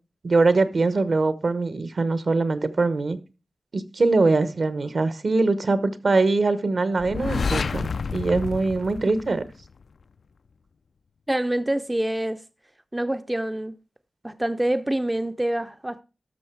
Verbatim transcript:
Y ahora ya pienso luego por mi hija, no solamente por mí. ¿Y qué le voy a decir a mi hija? Sí, lucha por tu país, al final nadie nos escucha. Y es muy, muy triste. Es. Realmente sí es una cuestión bastante deprimente, bas- bas-